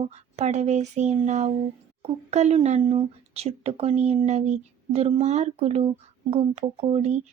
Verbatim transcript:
పడవేసి ఉన్నావు. కుక్కలు నన్ను చుట్టుకొని ఉన్నవి. దుర్మార్గులు గుంపు కూడి